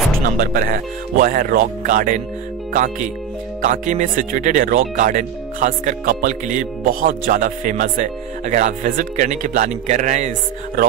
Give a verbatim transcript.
Number पर है वो है रॉक गार्डन कांके। कांके में सिचुएटेड है रॉक गार्डन, खासकर कपल के लिए बहुत ज़्यादा फेमस है। अगर आप विजिट करने की प्लानिंग कर रहे हैं इस रॉक